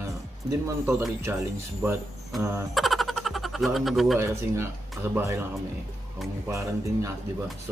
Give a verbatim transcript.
hindi naman totally challenge, but uh, wala kang magawa eh, kasi nga sa bahay lang kami, kung quarantine nga, di ba? So